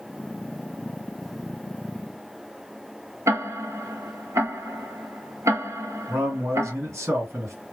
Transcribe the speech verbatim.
Rum was in itself in a